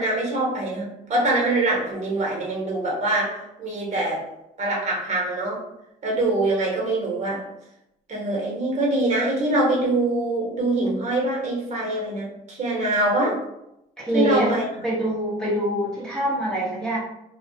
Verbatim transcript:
นะไม่ชอบไปนะเพราะตอนนั้นมันหลังแผ่นดินไหวมันยังดูแบบว่ามีแต่ปรักหักพังเนาะแล้วดูยังไงก็ไม่รู้ว่าเออไอ้นี่ก็ดีนะไอ้ที่เราไปดูดูหิ่งห้อยว่าไอ้ไฟอะไรนะเทียนาวว่าที่เราไปไปดูไปดูที่ถ้ำอะไรสักอย่าง